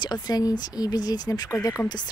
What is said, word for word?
ocenić i wiedzieć na przykład, w jaką to stronę